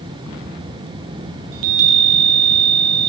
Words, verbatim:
(no speech)